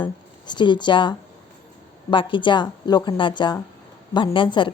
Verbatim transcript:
स्टीलच्या बाकीच्या लोखंडाच्या भांड्यांसारखं